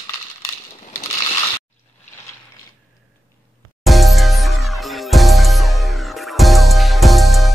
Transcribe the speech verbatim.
(no speech)